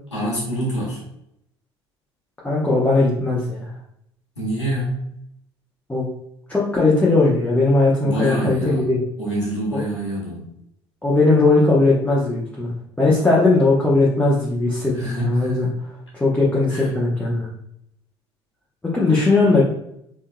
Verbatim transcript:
Aras Bulut var. Kanka o bana gitmez ya. Niye? O çok kaliteli oynuyor. Benim hayatım o kadar Bayağı iyi kaliteli ya. değil. Oyunculuğu O, bayağı iyi adam. o benim rolü kabul etmezdi büyük ihtimal. Ben isterdim de o kabul etmezdi gibi hissettim yani. O yüzden çok yakın hissetmedim kendime. Bakın düşünüyorum da